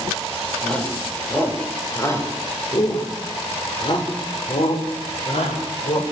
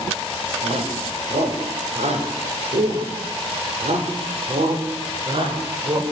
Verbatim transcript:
(no speech)